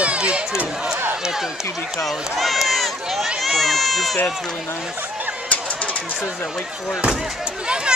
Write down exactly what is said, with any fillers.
Big too at the Q B college. So his dad's really nice. He says that Wake Forest